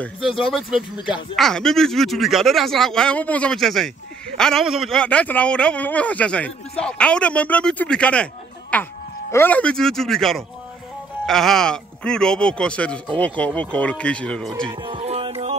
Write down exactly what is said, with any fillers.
Says Robert Smith from the gas. Ah, maybe it's to the gas. That's what I was so much saying. And I was so much. That's what I was saying. I would remember me to the car. Ah, well, I mean to the car. Aha, crude over cost, over location.